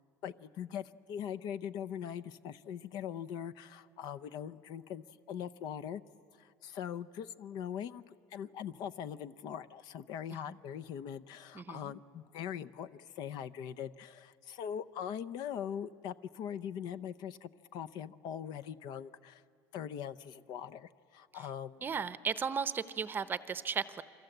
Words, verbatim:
But you do get dehydrated overnight, especially as you get older. Uh, we don't drink en- enough water. So just knowing, and, and plus I live in Florida, so very hot, very humid, Hmm. um, very important to stay hydrated. So I know that before I've even had my first cup of coffee, I've already drunk thirty ounces of water. Um, Yeah, it's almost if you have like this checklist.